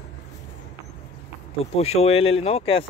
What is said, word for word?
तो push oil ले लेना कैसे